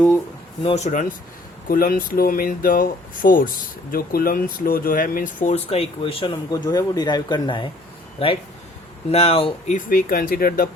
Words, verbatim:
No students, Coulomb's law means the force. जो Coulomb's law जो है मीन्स फोर्स का इक्वेशन हमको जो है वो डिराइव करना है, right. Now if we consider the